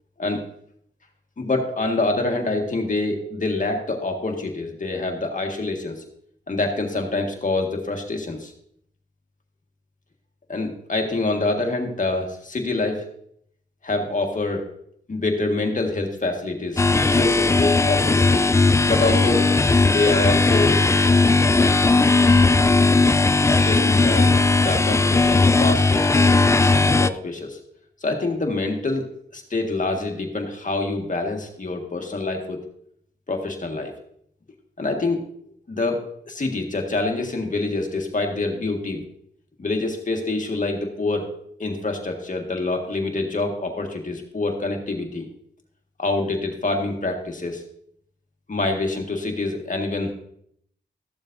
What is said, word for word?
And but on the other hand, I think they they lack the opportunities, they have the isolations, and that can sometimes cause the frustrations. And I think on the other hand, the city life have offer better mental health facilities, access to both opportunities, but also they are also stressful, and the competition is fast paced and auspicious. So I think the mental state largely depend how you balance your personal life with professional life. And I think the cities, the challenges in villages, despite their beauty, villages face the issue like the poor infrastructure, the lo- limited job opportunities, poor connectivity, outdated farming practices, migration to cities, and even